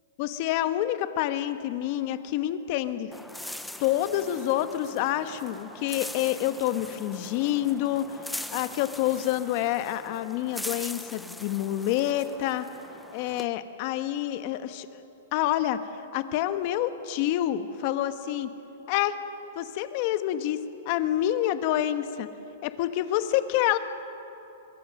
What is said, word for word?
Você é a única parente minha que me entende. Todos os outros acham que é, eu estou me fingindo, ah, que eu estou usando é, a, a minha doença de muleta. É, aí, ah, olha, até o meu tio falou assim: é, você mesma diz, a minha doença é porque você quer